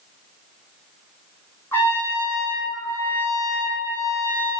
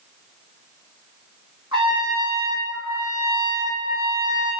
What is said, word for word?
(no speech)